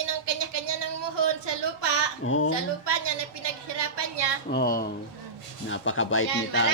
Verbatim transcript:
ng kanya-kanya ng muhon sa lupa. Oh. Sa lupa niya na pinaghirapan niya. Oh. Napakabait ni Tatay.